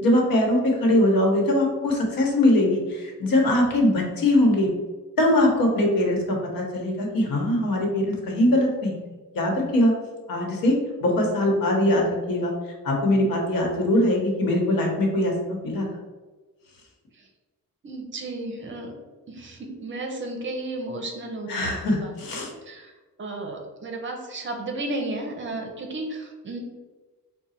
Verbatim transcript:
जब आप पैरों पे खड़े हो जाओगे, जब आपको सक्सेस मिलेगी, जब आपके बच्चे होंगे, तब आपको अपने पेरेंट्स का पता चलेगा कि हाँ, हमारे पेरेंट्स कहीं गलत नहीं थे। याद रखिएगा, आज से बहुत साल बाद याद रखिएगा, आपको मेरी बात याद ज़रूर आएगी कि मेरे को लाइफ में कोई ऐसा मिला था। जी अ, मैं सुन के ही इमोशनल हो रही हूँ आपकी बातों से। अ, मेरे पास शब्द भी नहीं है अ, क्योंकि